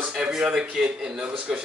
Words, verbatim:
Every other kid in Nova Scotia